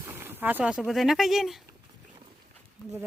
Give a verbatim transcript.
આસો આસો બધા નખાઈ જાય ને બધા